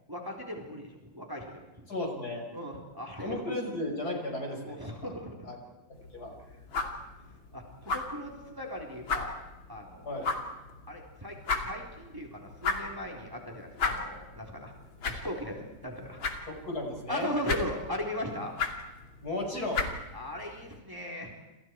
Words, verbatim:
若手でも無理でしょ、若い人。そうですね。うん。あ、トム・クルーズじゃなきゃダメですね。あ、あ、トム・クルーズつながりで言えば、あの、はい、あれ、最近、最近っていうかな、数年前にあったじゃないですか。なんかな、飛行機でなんだから。トップガンですね。あ、そうそうそう、あれ見ました？もちろん。あれいいっすね。